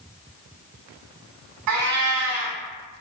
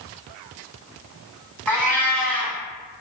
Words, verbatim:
(no speech)